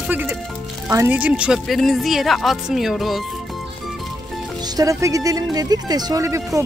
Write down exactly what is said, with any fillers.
Gidip... Anneciğim çöplerimizi yere atmıyoruz. Şu tarafa gidelim dedik de şöyle bir problem